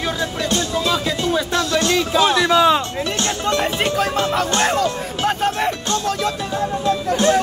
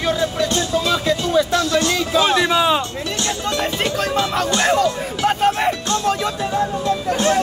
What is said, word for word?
Yo represento más que tú estando en Ica. ¡Última! En Ica es con el chico y mamá huevo. Vas a ver cómo yo te gano en el terreno.